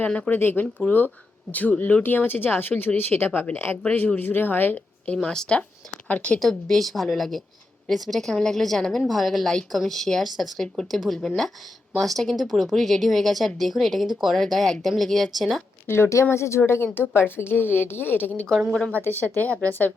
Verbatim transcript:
রান্না করে দেখবেন পুরো লটিয়া মাছের যে আসল ঝুরি সেটা পাবেন, একবারে ঝুরঝুরে হয় এই মাছটা, আর খেতেও বেশ ভালো লাগে। রেসিপিটা কেমন লাগলো জানাবেন, ভালো লাগে লাইক কমেন্ট শেয়ার সাবস্ক্রাইব করতে ভুলবেন না। মাছটা কিন্তু পুরোপুরি রেডি হয়ে গেছে, আর দেখুন এটা কিন্তু কড়ার গায়ে একদম লেগে যাচ্ছে না। লটিয়া মাছের ঝোলটা কিন্তু পারফেক্টলি রেডি। এটা কিন্তু গরম গরম ভাতের সাথে আপনারা সার্ভ